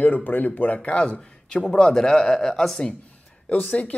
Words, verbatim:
dinheiro pra ele por acaso? Tipo, brother, é, é, assim, eu sei que